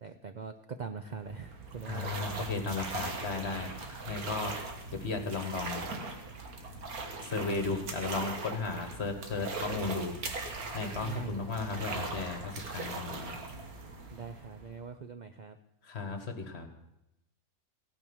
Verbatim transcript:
แต่แต่ก็ก็ตามราคาเลยคุณโอเคตามราคาได้ได้งั้นก็เดี๋ยวพี่อาจจะลองลองเซอร์เวย์ดูอาจจะลองค้นหาเซิร์ชเซิร์ชข้อมูลดูงั้นก็ขอบคุณมากๆครับที่มาแชร์ประสบการณ์ได้ครับยังไงว่าคุยกันใหม่ครับครับสวัสดีครับ